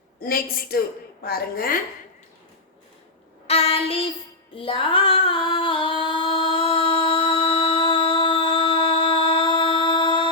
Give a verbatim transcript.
next பாருங்க, அலிஃப் லாம்